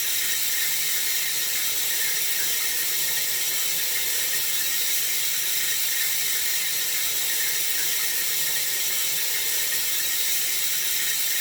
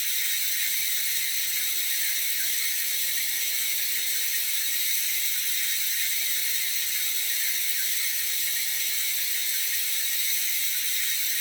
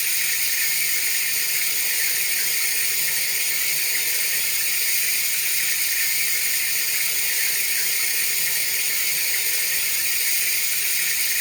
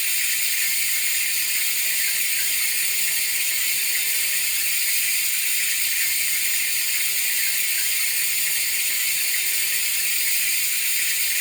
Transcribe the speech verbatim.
(no speech)